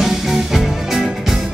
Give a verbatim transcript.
(no speech)